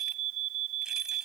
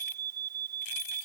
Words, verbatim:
(no speech)